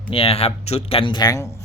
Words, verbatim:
เนี่ยครับชุดกันแข็ง